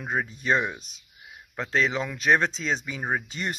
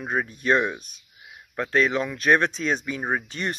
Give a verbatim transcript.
hundred years, but their longevity has been reduced